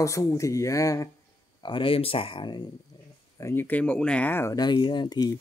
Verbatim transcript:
cao su thì ở đây em xả những cái mẫu ná ở đây thì